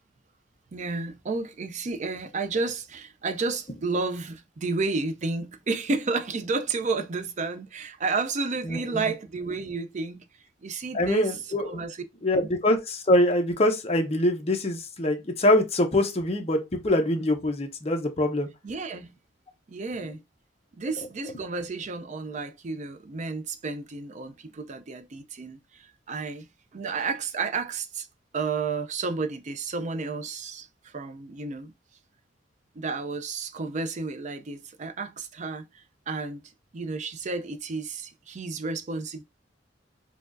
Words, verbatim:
Yeah. Okay. See, uh, I just, I just love the way you think. Like you don't even understand. I absolutely like the way you think. You see I mean, this w- conversation. yeah, because sorry, I because I believe this is like it's how it's supposed to be, but people are doing the opposite. That's the problem. Yeah. Yeah. This this conversation on like, you know, men spending on people that they are dating. I no, I asked I asked uh somebody this, someone else from, you know, that I was conversing with like this. I asked her, and you know, she said it is his responsibility